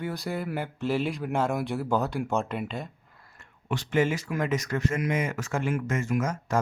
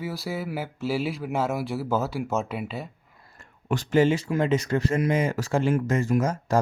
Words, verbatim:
Video से मैं playlist बना रहा हूँ जो कि बहुत इंपॉर्टेंट है। उस प्लेलिस्ट को मैं डिस्क्रिप्शन में उसका लिंक भेज दूँगा।